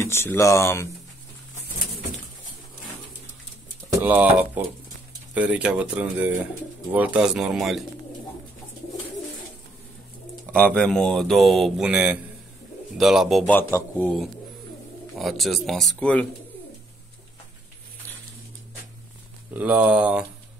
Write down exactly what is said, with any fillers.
aici la, la perechea bătrână de voltați normali avem o, două bune de la Bobata cu acest mascul. La